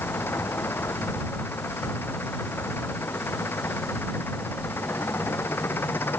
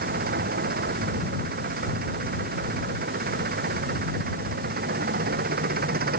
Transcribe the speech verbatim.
(no speech)